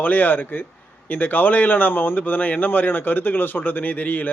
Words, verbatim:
கவலையாக இருக்குது. இந்த கவலையில் நம்ம வந்து பார்த்தீங்கன்னா என்ன மாதிரியான கருத்துக்களை சொல்கிறதுனே தெரியல.